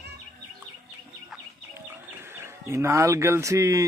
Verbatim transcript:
ఈ నాలుగు కలిసి